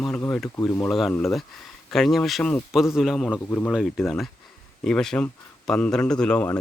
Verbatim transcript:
മാർഗമായിട്ട് കുരുമുളകാണുള്ളത്. കഴിഞ്ഞ വർഷം മുപ്പത് തുലാം ഉണക്ക കുരുമുളക് കിട്ടിയതാണ്. ഈ വർഷം പന്ത്രണ്ട് തുലമാണ്